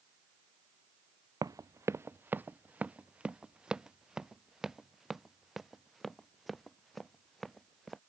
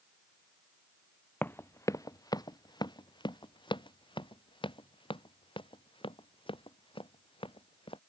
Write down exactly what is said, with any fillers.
(no speech)